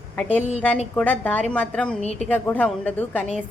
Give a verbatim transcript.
అటు వెళ్ళడానికి కూడా దారి మాత్రం నీట్గా కూడా ఉండదు. కనీసం